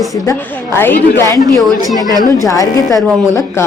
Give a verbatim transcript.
ಐದು ಗ್ಯಾರಂಟಿ ಯೋಜನೆಗಳನ್ನು ಜಾರಿಗೆ ತರುವ ಮೂಲಕ